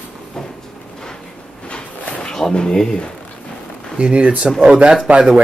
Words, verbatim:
Promenade. You needed some... Oh, that's, by the way,